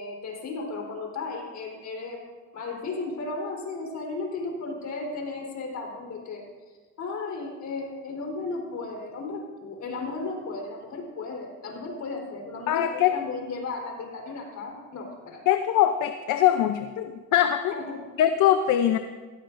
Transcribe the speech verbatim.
intestino, pero cuando está ahí es, es más difícil. Pero aún así, o sea, yo no entiendo por qué tener ese tabú de que, ay, eh, el hombre no puede, el hombre puede, la mujer no puede, la mujer puede, la mujer puede hacerlo, la mujer ay, también lleva la dignidad de una casa. No, espera. ¿Qué tú opinas? Eso es mucho. ¿Qué tú opinas